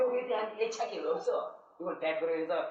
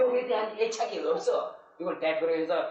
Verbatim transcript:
여기에 대한 애착이 없어. 이걸 대표로 해서